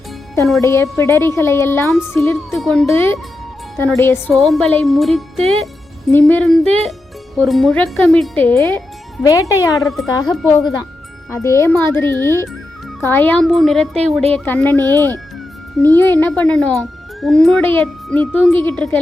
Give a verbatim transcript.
தன்னுடைய பிடரிகளை எல்லாம் சிலிர்த்து கொண்டு தன்னுடைய சோம்பலை முறித்து நிமிர்ந்து ஒரு முழக்கமிட்டு வேட்டையாடுறதுக்காக போகுதான். அதே மாதிரி காயாம்பூ நிறத்தை உடைய கண்ணனே, நீயும் என்ன பண்ணணும், உன்னுடைய நீ தூங்கிக்கிட்டு இருக்க